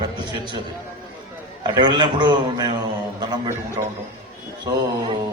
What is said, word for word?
పెద్ద చర్చ అది. అటు వెళ్ళినప్పుడు మేము దండం పెట్టుకుంటూ ఉంటాం. సో